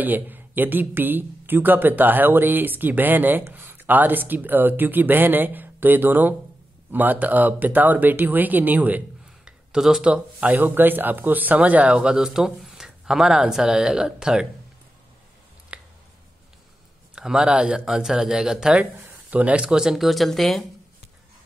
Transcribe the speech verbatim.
यदि P Q का पिता है और A इसकी बहन है, R इसकी Q की बहन है, तो ये दोनों माता पिता और बेटी हुए कि नहीं हुए। तो दोस्तों आई होप गाइस आपको समझ आया होगा। दोस्तों हमारा आंसर आ जाएगा थर्ड, हमारा आंसर आ जाएगा थर्ड। तो नेक्स्ट क्वेश्चन की ओर चलते हैं।